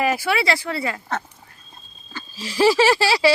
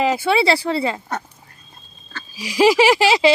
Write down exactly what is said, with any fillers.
সরে যা সরে যা